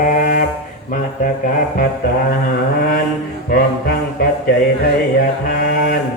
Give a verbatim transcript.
มาตกาภัตตาหารพร้อมทั้งปัจจัยทายทาน